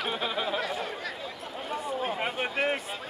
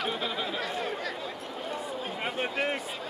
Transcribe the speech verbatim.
Have a dick.